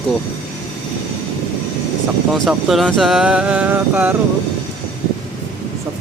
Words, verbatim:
ko. Saktong sakto lang sa karo.